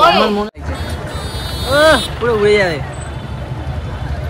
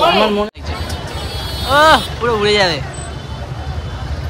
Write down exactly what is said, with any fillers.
আমার মনে পুরো উড়ে যাবে।